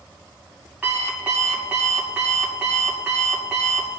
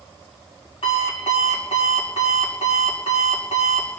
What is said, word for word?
(no speech)